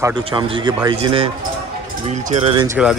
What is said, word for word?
खाटू श्याम जी के भाई जी ने व्हील चेयर अरेंज करा दी।